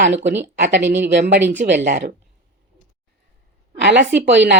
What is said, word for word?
అనుకుని అతడిని వెంబడించి వెళ్లారు. అలసిపోయిన